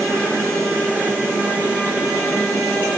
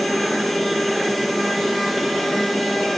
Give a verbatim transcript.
(no speech)